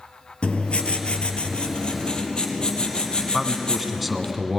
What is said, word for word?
Bobby forced himself to walk.